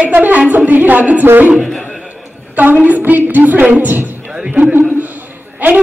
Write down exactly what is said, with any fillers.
एकदम ह्यान्डसम देखिरहेको छु है कमेन्ट्स बिट डिफरेन्ट